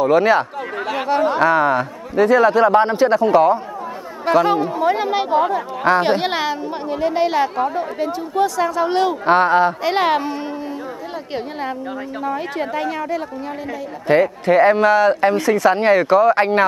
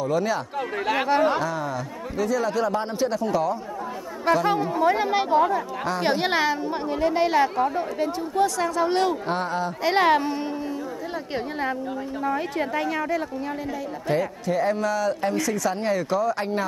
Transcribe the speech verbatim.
luôn nhỉ? Dạ vâng. À, thế là tức là ba năm trước là không có. Và còn... không, mỗi năm nay có thôi ạ. À, kiểu thế... như là mọi người lên đây là có đội bên Trung Quốc sang giao lưu. À, à. Đấy là thế là kiểu như là nói truyền tay nhau, đây là cùng nhau lên đây. Là thế thế em em xinh xắn này có anh nào